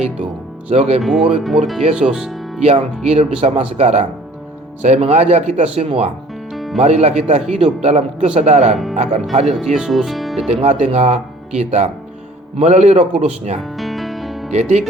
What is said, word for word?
itu sebagai murid-murid Yesus yang hidup di zaman sekarang. Saya mengajak kita semua, marilah kita hidup dalam kesadaran akan hadir Yesus di tengah-tengah kita melalui Roh Kudus-Nya. Ketika